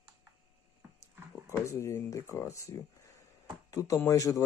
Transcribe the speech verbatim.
Показує індикацію. Тут майже